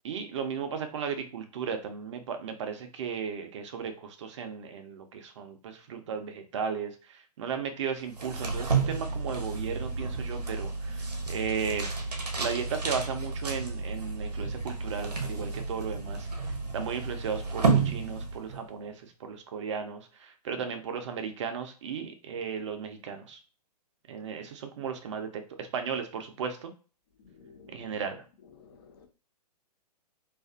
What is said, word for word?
Y lo mismo pasa con la agricultura, también me, pa- me parece que, que hay sobrecostos en, en lo que son pues frutas, vegetales, no le han metido ese impulso, entonces es un tema como de gobierno, pienso yo, pero eh, la dieta se basa mucho en, en la influencia cultural, al igual que todo lo demás. Están muy influenciados por los chinos, por los japoneses, por los coreanos, pero también por los americanos y eh, los mexicanos. En- esos son como los que más detecto. Españoles, por supuesto, en general.